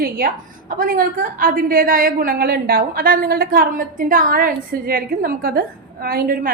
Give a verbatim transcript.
ചെയ്യുക. അപ്പോൾ നിങ്ങൾക്ക് അതിൻ്റെതായ ഗുണങ്ങൾ ഉണ്ടാവും. അതായത് നിങ്ങളുടെ കർമ്മത്തിൻ്റെ ആഴം അനുസരിച്ചായിരിക്കും നമുക്കത് അതിൻ്റെ ഒരു